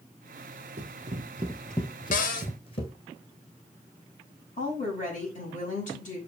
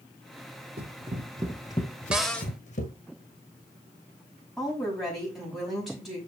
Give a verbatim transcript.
All we're ready and willing to do